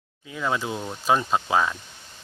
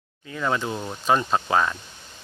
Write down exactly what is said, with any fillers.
นี่เรามาดูต้นผักหวาน